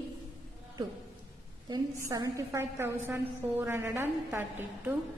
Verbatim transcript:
two. Then seventy-five thousand four hundred thirty-two.